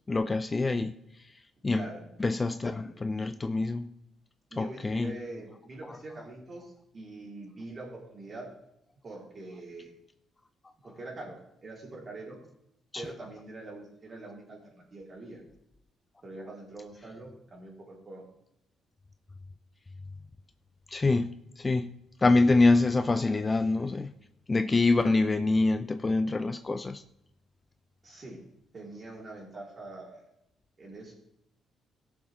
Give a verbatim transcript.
lo que hacía y, y Claro. empezaste a Bueno, aprender tú mismo. yo Ok, visité, vi lo que hacía Carlitos y vi la oportunidad porque, porque era caro, era súper carero, pero también era la, ul- era la única alternativa que había. Pero ya cuando entró Gonzalo, cambió un poco el juego. sí, sí. También tenías esa facilidad, ¿no? De, de que iban y venían, te podían traer las cosas. Sí, tenía una ventaja en eso.